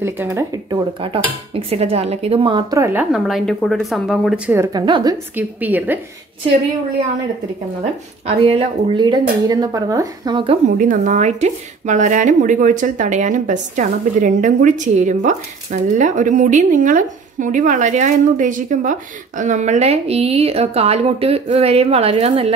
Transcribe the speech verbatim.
ഇതിലേക്ക് അങ്ങോട്ട് ഇട്ട് കൊടുക്കാം കേട്ടോ മിക്സിയുടെ ജാറിലേക്ക്. ഇത് മാത്രമല്ല നമ്മൾ അതിൻ്റെ കൂടെ ഒരു സംഭവം കൂടി ചേർക്കണ്ട, അത് സ്കിപ്പ് ചെയ്യരുത്. ചെറിയ ഉള്ളിയാണ് എടുത്തിരിക്കുന്നത്. അറിയാലോ ഉള്ളിയുടെ നീരെന്ന് പറയുന്നത് നമുക്ക് മുടി നന്നായിട്ട് വളരാനും മുടി കൊഴിച്ചൽ തടയാനും ബെസ്റ്റാണ്. അപ്പോൾ ഇത് രണ്ടും കൂടി ചേരുമ്പോൾ നല്ല ഒരു മുടി നിങ്ങൾ മുടി വളരുക എന്ന് ഉദ്ദേശിക്കുമ്പോൾ നമ്മളുടെ ഈ കാൽമുട്ട് വരെയും വളരുക എന്നല്ല